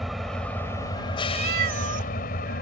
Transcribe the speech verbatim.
(no speech)